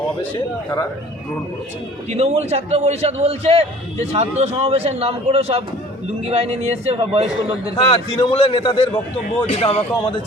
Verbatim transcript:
সমাবেশে তারা গ্রহণ করেছে। তৃণমূল ছাত্র পরিষদ বলছে যে ছাত্র সমাবেশের নাম করে সব লুঙ্গি বাহিনী নিয়ে এসছে সব বয়স্ক লোকদের। হ্যাঁ, তৃণমূলের নেতাদের বক্তব্য, যেটা আমাকেও আমাদের